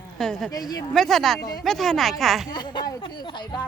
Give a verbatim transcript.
ไม่ถนัดไม่ถนัดค่ะได้ชื่อใครบ้าง